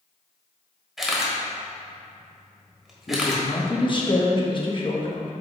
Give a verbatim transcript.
It is not to be stretched, just a short.